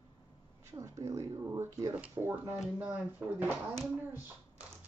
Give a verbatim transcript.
Josh Bailey, rookie at a four ninety-nine for the Islanders.